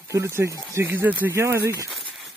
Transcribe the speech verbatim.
türlü çek çekeceğiz, çekemedik.